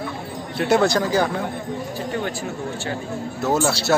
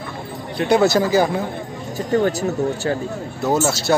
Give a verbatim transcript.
चिट्टे बच्चे ने क्या आखना? चिट्टे बच्चे ने दो चाली दो लक्ष चाली